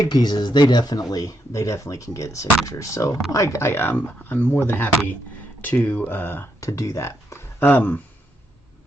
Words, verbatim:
pieces, they definitely they definitely can get signatures. So I, I I'm I'm more than happy to uh, to do that. Um,